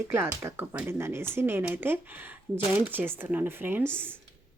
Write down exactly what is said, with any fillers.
Cloth తక్కువ పడింది అనేసి నేనైతే జాయింట్ చేస్తున్నాను ఫ్రెండ్స్.